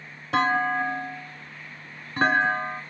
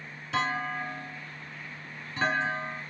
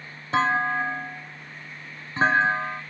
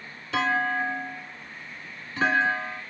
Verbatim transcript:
(no speech)